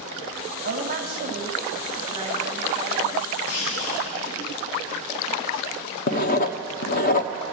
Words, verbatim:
Oh, actually, like